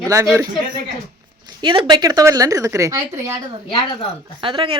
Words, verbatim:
ಗುಲಾಬಿ ಇದಕ್ಕೆ ಬೇಕಿರ್ತಾವಲ್ಲನ್ರಿ ಇದಕ್ಕೆ ರೀ ಅದ್ರಾಗ